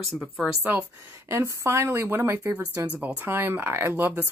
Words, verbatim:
person, but for ourselves. And finally, one of my favorite stones of all time. I, I love this